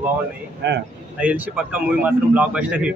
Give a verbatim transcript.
బాగున్నాయి. నాకు తెలిసి పక్క మూవీ మాత్రం బ్లాక్ బస్టర్ హిట్.